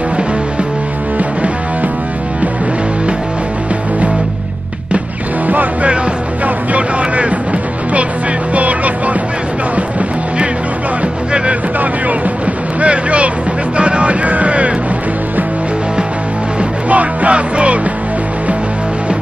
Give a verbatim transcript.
Banderas nacionales con símbolos fascistas inundan el estadio. Ellos están allí. ¡Por razón!